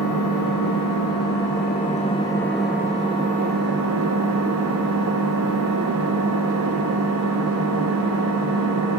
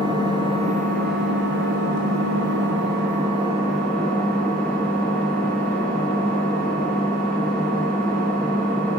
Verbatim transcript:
(no speech)